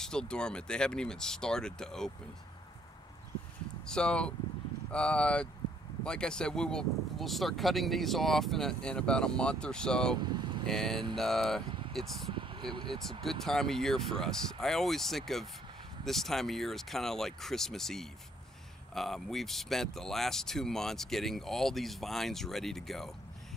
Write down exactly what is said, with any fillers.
still dormant. They haven't even started to open. So, uh, like I said, we will we'll start cutting these off in, a, in about a month or so, and uh, it's it, it's a good time of year for us. I always think of this time of year as kind of like Christmas Eve. Um, we've spent the last two months getting all these vines ready to go.